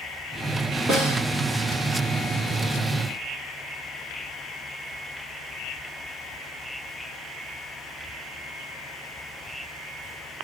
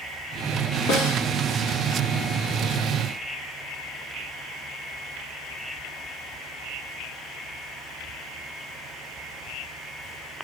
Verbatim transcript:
(no speech)